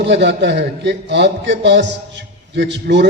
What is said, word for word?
लगाता है कि आपके पास जो एक्सप्लोरर